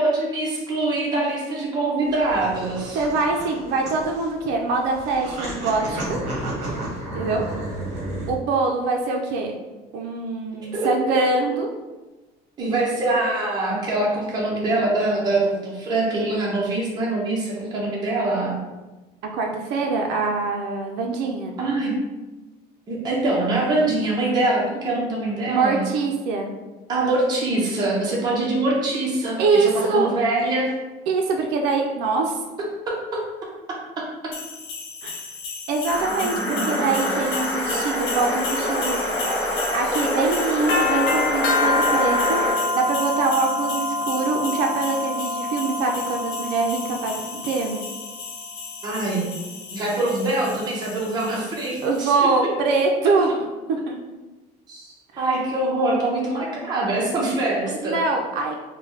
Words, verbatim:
pode me excluir da lista de convidados. Você vai sim, vai todo mundo que é moda fashion gótico, entendeu? O bolo vai ser o quê? Um sangrando. E vai ser a, aquela, como que é o nome dela, da, da, do Franklin, a noviça, não é noviça, como que é o nome dela? A quarta-feira, a Vandinha. Ai, então, não é a Vandinha, a mãe dela, como que é o nome da mãe dela? Mortícia. A Mortiça, você pode ir de Mortiça, porque isso. Já tá tão velha. Isso, porque daí, nossa. Exatamente, porque daí tem um vestido, volta um vestido aqui bem lindo, bem preto, dá pra botar um óculos escuro, um chapéu daqueles de filme, sabe quando as mulheres ricas fazem o termo? Ai, vai pelo véu também, você vai pelo véu na frente? Eu vou preto. Ai, que horror, tá muito macabra essa festa. Não, ai,